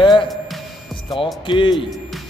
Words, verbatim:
É, está ok.